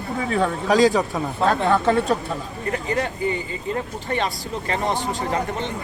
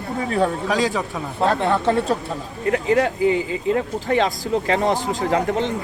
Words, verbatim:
কালিয়াচক থানা, কালিয়াচক থানা। এরা এরা এরা কোথায় আসছিল, কেন আসছিল সেটা জানতে পারলেন?